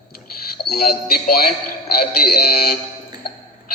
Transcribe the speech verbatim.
Uh, the point at the uh,